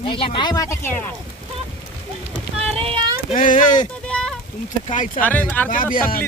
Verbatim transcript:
काय बात केला अरे यार तुमचं काय चाललंय?